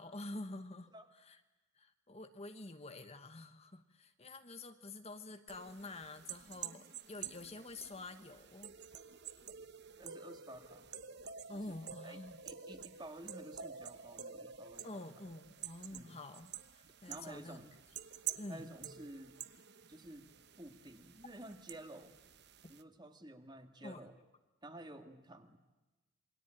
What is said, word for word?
哦，我我以为啦，因为他们就说不是都是高钠之后有有些会刷油，那是二十八卡。嗯，哎，一一一包那个塑胶包的一包。嗯嗯嗯，好。然后还有一种，还有一种是就是布丁，有点像 Jello， 比如说超市有卖 Jello，、嗯、然后还有无糖。